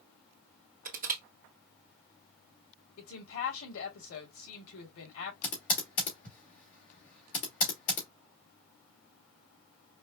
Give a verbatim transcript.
Its impassioned episodes seem to have been ap-